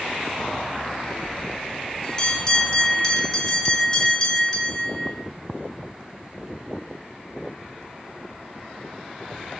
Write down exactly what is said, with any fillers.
(no speech)